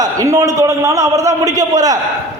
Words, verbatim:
இன்னொன்று தொடங்கினாலும் அவர் தான் முடிக்க போறார்.